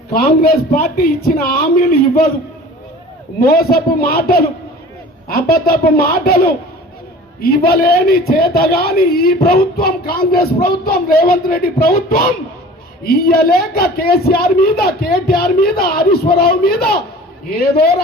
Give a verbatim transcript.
Congress party ఇచ్చిన హామీలు ఇవ్వదు. మోసపు మాటలు, అబద్ధపు మాటలు ఇవ్వలేని చేతగాని ఈ ప్రభుత్వం, కాంగ్రెస్ ప్రభుత్వం, రేవంత్ రెడ్డి ప్రభుత్వం ఇయ్యలేక కేసీఆర్ మీద, కేటీఆర్ మీద, హరీశ్వరరావు మీద ఏదో